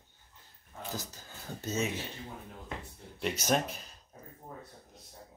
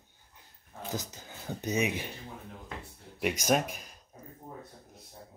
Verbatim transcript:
Just a big, big sink.